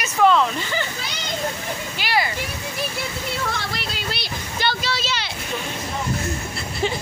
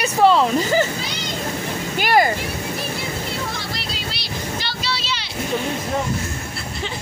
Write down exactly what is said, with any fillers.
His phone. Wait. Here. Wait, wait, wait. Don't go yet.